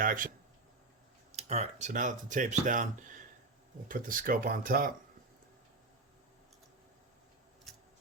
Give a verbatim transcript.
action. All right, so now that the tape's down, we'll put the scope on top.